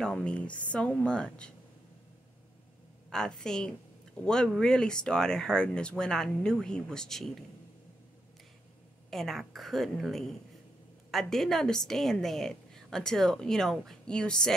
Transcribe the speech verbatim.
on me so much. I think what really started hurting is when I knew he was cheating and I couldn't leave. I didn't understand that until, you know, you said